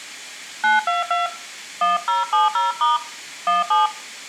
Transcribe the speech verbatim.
(no speech)